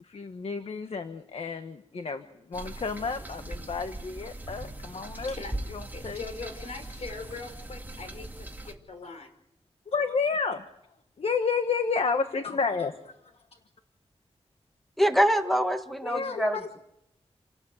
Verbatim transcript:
A few newbies, and and you know want to come up. I've invited you yet. Uh, come on up if you want to. Jojo, can I share real quick? I need to skip the line. Well, yeah, yeah, yeah, yeah, yeah. I was fixing to ask. Yeah, go ahead, Lois. We know you got.